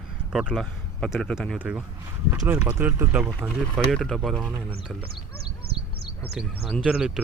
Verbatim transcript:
டோட்டலாக பத்து லிட்டர் தண்ணி ஊற்றிருக்கோம். ஆக்சுவலாக இது பத்து லிட்டர் டப்பா அஞ்சு ஃபைவ் லிட்டர் டப்பா தான் என்னென்னு தெரியல. ஓகே, அஞ்சரை லிட்டர்